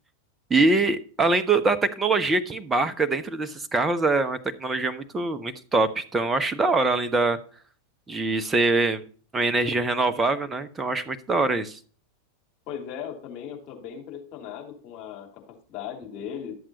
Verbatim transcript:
E além do- da tecnologia que embarca dentro desses carros, é uma tecnologia muito, muito top. Então eu acho da hora, além da, de ser uma energia renovável, né? Então eu acho muito da hora isso. Pois é, eu também eu estou bem impressionado com a capacidade deles.